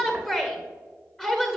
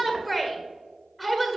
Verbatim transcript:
not afraid. I was